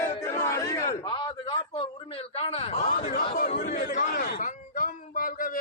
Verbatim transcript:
பாதுகாப்போர் உரிமைகளுக்கான பாதுகாப்போர் உரிமைகளுக்கான சங்கம் வாழ்கவே.